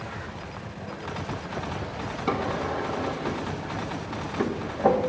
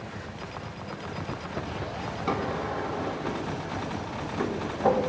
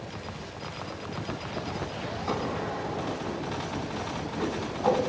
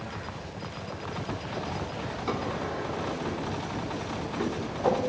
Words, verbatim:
(no speech)